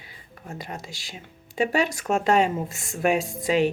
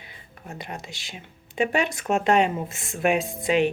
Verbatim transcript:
квадрату ще. Тепер складаємо весь цей